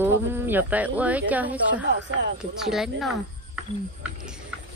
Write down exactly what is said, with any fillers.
ôm nhập bay ơi cho hết rồi, chỉ lấy nó.